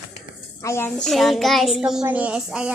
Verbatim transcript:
Ayan siya, hey guys, naglilinis. Ayan.